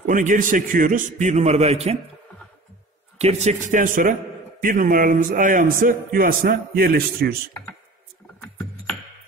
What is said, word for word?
Onu geri çekiyoruz bir numaradayken. Geri çektikten sonra bir numaralımız ayağımızı yuvasına yerleştiriyoruz.